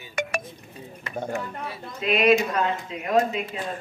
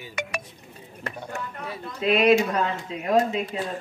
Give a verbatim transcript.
तेरी भान से और देखिए